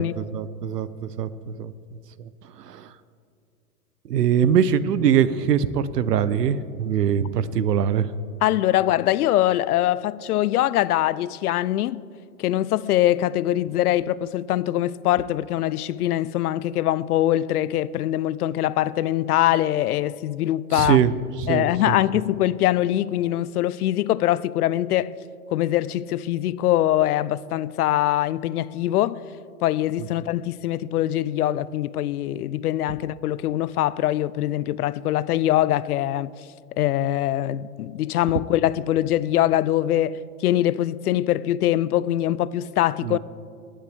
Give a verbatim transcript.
Esatto, esatto, esatto, esatto, esatto. E invece tu di che, che sport pratichi eh, in particolare? Allora, guarda, io eh, faccio yoga da dieci anni, che non so se categorizzerei proprio soltanto come sport, perché è una disciplina, insomma, anche che va un po' oltre, che prende molto anche la parte mentale e si sviluppa Sì, eh, sì, sì, anche sì. su quel piano lì, quindi non solo fisico, però sicuramente come esercizio fisico è abbastanza impegnativo. Poi esistono tantissime tipologie di yoga, quindi poi dipende anche da quello che uno fa, però io per esempio pratico l'hatha yoga, che è eh, diciamo quella tipologia di yoga dove tieni le posizioni per più tempo, quindi è un po' più statico,